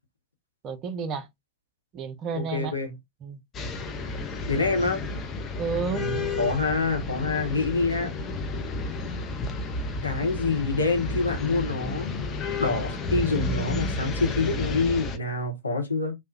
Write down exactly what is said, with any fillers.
Rồi tiếp đi nào. Điểm turn Ok em á. ok. Ừ. Đến em á. Ừ. Khó ha, khó ha, nghĩ nghĩ ha. Cái gì đen khi bạn mua nó, đỏ khi dùng nó mà sáng trên Facebook đi, nào khó chưa?